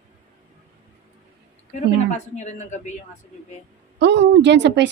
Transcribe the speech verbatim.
Pero yeah. Pinapasok niyo rin ng gabi yung aso niyo, be? Oo, dyan sa pwesto.